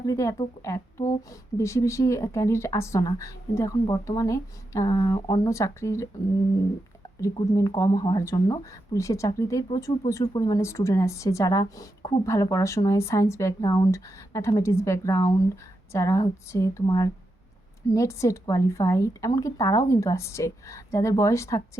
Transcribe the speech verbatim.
চাকরিতে এত এত বেশি বেশি ক্যান্ডিডেট আসতো না, কিন্তু এখন বর্তমানে অন্য চাকরির রিক্রুটমেন্ট কম হওয়ার জন্য পুলিশের চাকরিতেই প্রচুর প্রচুর পরিমাণে স্টুডেন্ট আসছে, যারা খুব ভালো পড়াশোনায় সায়েন্স ব্যাকগ্রাউন্ড, ম্যাথামেটিক্স ব্যাকগ্রাউন্ড, যারা হচ্ছে তোমার নেট সেট কোয়ালিফাইড, এমনকি তারাও কিন্তু আসছে, যাদের বয়স থাকছে